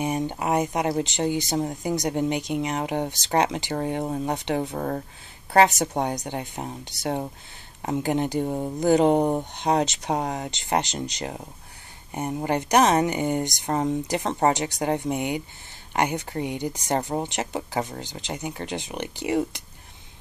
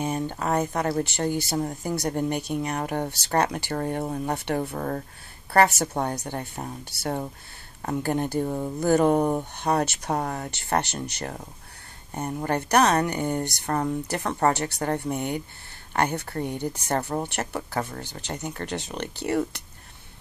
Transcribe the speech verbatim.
and I thought I would show you some of the things I've been making out of scrap material and leftover craft supplies that I found. So I'm going to do a little hodgepodge fashion show. And what I've done is, from different projects that I've made, I have created several checkbook covers, which I think are just really cute.